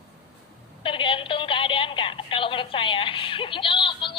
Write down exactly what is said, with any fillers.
Tergantung keadaan, Kak, kalau menurut saya. Tidak,